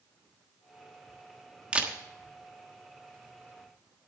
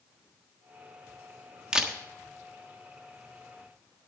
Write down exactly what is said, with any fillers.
(no speech)